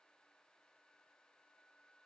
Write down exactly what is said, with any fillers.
(no speech)